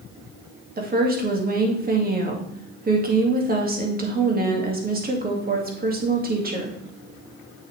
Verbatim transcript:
The first was Wang Fengyao, who came with us into Honan as Mister Goforth's personal teacher.